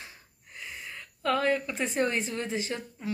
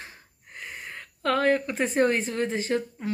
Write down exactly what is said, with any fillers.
아, 예쁘다, 있으면 되셨.